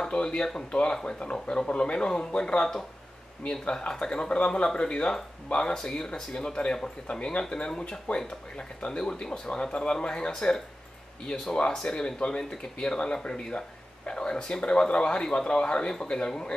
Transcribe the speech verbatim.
todo el día con todas las cuentas, no, pero por lo menos un buen rato, mientras hasta que no perdamos la prioridad, van a seguir recibiendo tareas, porque también al tener muchas cuentas, pues las que están de último se van a tardar más en hacer y eso va a hacer eventualmente que pierdan la prioridad. Pero bueno, siempre va a trabajar y va a trabajar bien porque de algún